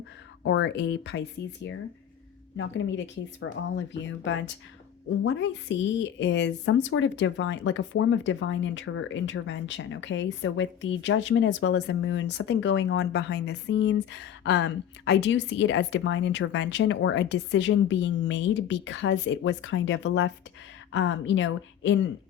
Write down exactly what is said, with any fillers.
or a Pisces year. Not going to be the case for all of you, but what I see is some sort of divine, like a form of divine inter intervention, okay? So with the Judgment as well as the Moon, something going on behind the scenes. Um, I do see it as divine intervention or a decision being made because it was kind of left, um, you know, in